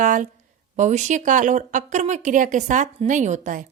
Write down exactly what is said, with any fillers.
काल भविष्य काल और अकर्मक क्रिया के साथ नहीं होता है।